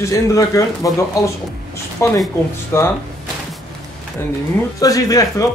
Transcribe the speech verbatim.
Dus indrukken, waardoor alles op spanning komt te staan. En die moet, zo zie je het rechterop.